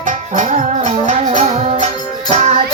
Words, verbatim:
(no speech)